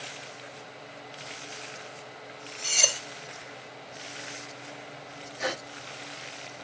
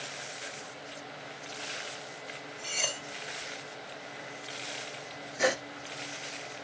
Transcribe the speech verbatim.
(no speech)